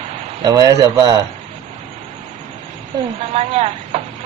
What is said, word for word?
Namanya siapa? Namanya